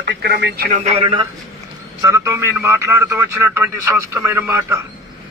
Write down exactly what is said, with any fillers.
అతిక్రమించినందువలన తనతో మీరు మాట్లాడుతూ వచ్చినటువంటి స్పష్టమైన మాట